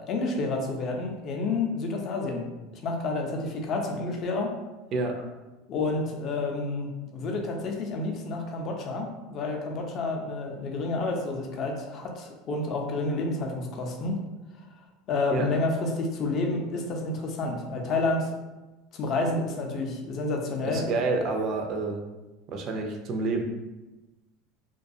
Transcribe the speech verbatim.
Englischlehrer zu werden in Südostasien. Ich mache gerade ein Zertifikat zum Englischlehrer. Ja. Und ähm, würde tatsächlich am liebsten nach Kambodscha, weil Kambodscha eine, eine geringe Arbeitslosigkeit hat und auch geringe Lebenshaltungskosten. Ähm, ja. Längerfristig zu leben, ist das interessant. Weil Thailand zum Reisen ist natürlich sensationell. Das ist geil, aber äh, wahrscheinlich zum Leben.